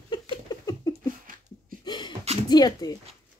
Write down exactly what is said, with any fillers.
Где ты?